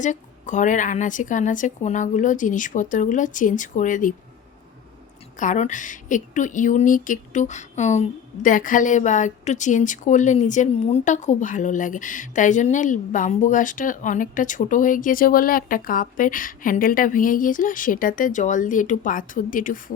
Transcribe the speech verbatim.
যে ঘরের আনাচে কানাচে কোনাগুলো জিনিসপত্রগুলো চেঞ্জ করে দিই, কারণ একটু ইউনিক একটু দেখালে বা একটু চেঞ্জ করলে নিজের মনটা খুব ভালো লাগে। তাই জন্যে বাম্বু গাছটা অনেকটা ছোট হয়ে গিয়েছে বলে একটা কাপের হ্যান্ডেলটা ভেঙে গিয়েছিলো, সেটাতে জল দিয়ে একটু পাথর দিয়ে একটু